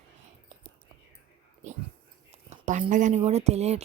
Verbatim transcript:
పండగని కూడా తెలియట్లేదు.